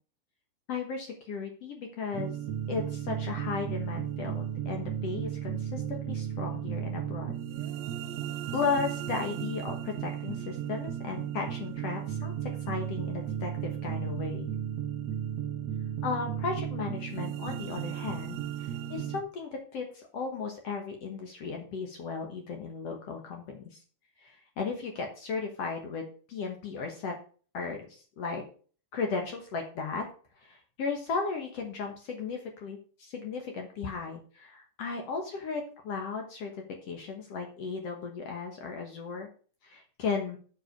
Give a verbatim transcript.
Cybersecurity because it's such a high demand field and the pay is consistently strong here and abroad. Plus, the idea of protecting systems and catching threats sounds exciting in a detective kind of way. Uh, project management, on the other hand, is something that fits almost every industry and pays well even in local companies. And if you get certified with P M P or S E P or s- like credentials like that, your salary can jump significantly significantly high. I also heard cloud certifications like A W S or Azure can